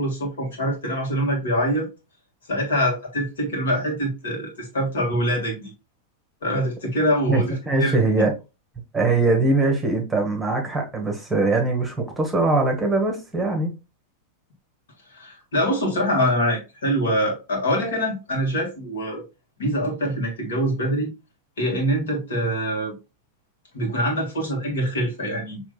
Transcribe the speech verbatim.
الصبح ومش عارف تنام عشان ابنك بيعيط، ساعتها هتفتكر بقى حتة تستمتع بولادك دي، هتفتكرها ماشي. وتفتكر. هي هي دي ماشي، انت معاك حق، بس يعني مش مقتصرة على كده بس يعني. لا بص بصراحة أنا معاك حلوة. أقول لك أنا أنا شايف و- ميزة أكتر في إنك تتجوز بدري، هي إن أنت ت... بيكون عندك فرصة تأجل خلفة يعني.